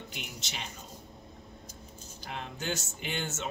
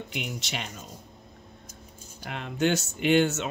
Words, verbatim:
channel. Um, this is